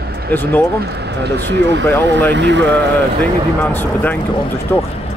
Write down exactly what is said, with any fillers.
is enorm. Uh, dat zie je ook bij allerlei nieuwe uh, dingen die mensen bedenken om zich toch